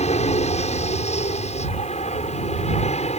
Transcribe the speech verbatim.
(no speech)